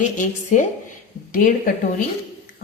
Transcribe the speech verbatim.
एक से डेढ़ कटोरी